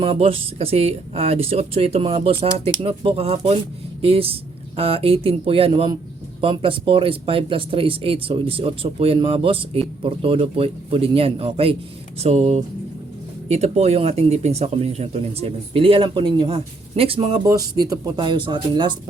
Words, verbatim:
mga boss, kasi uh, eighteen ito mga boss ha. Take note po, kahapon is uh, eighteen po yan. one plus four is five plus three is eight. So eighteen po yan mga boss. eight por todo po, po din yan. Okay. So ito po yung ating depensa combination two nine seven. Pilihan lang po ninyo ha. Next mga boss, dito po tayo sa ating last